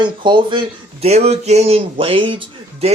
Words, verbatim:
COVID, they were gaining weight. They